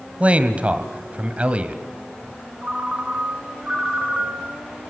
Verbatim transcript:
Plane Talk from Elliot.